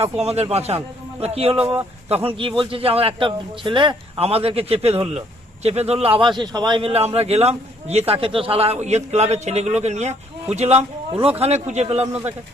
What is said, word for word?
কাকু আমাদের বাঁচান। কি হলো তখন কি বলছে যে আমার একটা ছেলে আমাদেরকে চেপে ধরলো চেপে ধরলো আবার সে সবাই মিলে আমরা গেলাম, গিয়ে তাকে তো সারা ইয়ুথ ক্লাবের ছেলেগুলোকে নিয়ে খুঁজলাম, কোনোখানে খুঁজে পেলাম না তাকে।